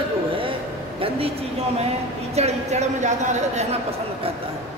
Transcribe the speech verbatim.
जो है गंदी चीज़ों में कीचड़ कीचड़ में ज़्यादा रहना पसंद करता है।